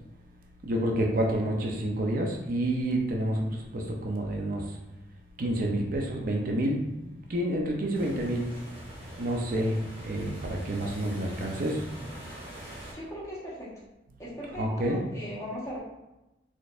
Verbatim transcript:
yo creo que cuatro noches, cinco días, y tenemos un presupuesto como de unos quince mil pesos, veinte mil, entre quince y veinte mil, no sé eh, para qué más o menos me alcance eso. Yo creo que es perfecto. Es perfecto. Ok. Eh, vamos a